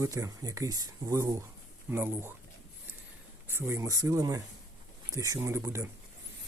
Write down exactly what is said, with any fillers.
робити якийсь вигул на луг своїми силами. Те, що в мене буде